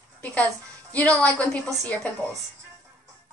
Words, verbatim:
because you don't like when people see your pimples.